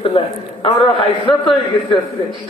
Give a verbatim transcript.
আমরা খাইছো তো হয়ে গেছে।